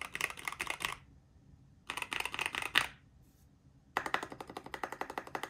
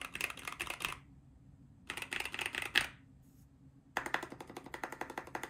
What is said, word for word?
(no speech)